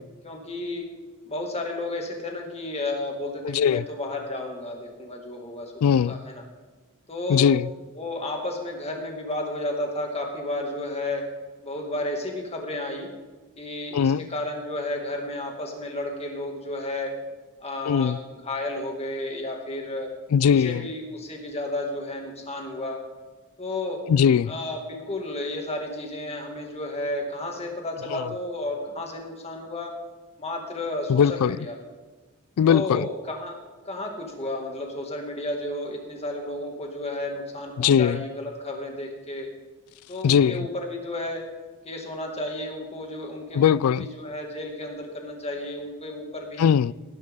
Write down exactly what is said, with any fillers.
क्योंकि बहुत सारे लोग ऐसे थे ना कि अ, बोलते थे कि मैं जी। तो बाहर जाऊँगा, देखूँगा जो होगा सो होगा, हुँ। है ना? जी। तो वो आपस में घर में विवाद हो जाता था, काफ़ी बार जो है बहुत बार ऐसी भी खबरें आई कि इसके हुँ। कारण जो है घर में आपस में लड़ के लोग जो है अ, हुँ। घायल हो गए या फिर उससे जी। भी उससे भी ज़्यादा जो है नुकसान हुआ। तो अ, जी। बिल्कुल ये सारी चीज़ें हमें जो है कहाँ से पता चला तो हाँ। और कहाँ से नुकसान हुआ? मात्र सोशल बिल्कुल। मीडिया। बिल्कुल। तो कहाँ कहाँ कुछ हुआ मतलब सोशल मीडिया जो इतने सारे लोगों को जो है नुकसान पहुँचा जी। ही गलत खबरें देख के, तो उनके जी। ऊपर भी जो है केस होना चाहिए, उनको जो उनके उनको बिल्कुल। भी जो है जेल के अंदर करना चाहिए, उनके ऊपर भी हुँ।